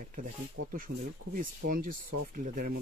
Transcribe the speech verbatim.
একটা দেখেন কত সুন্দর, খুবই স্পঞ্জি সফট লেদারের মধ্যে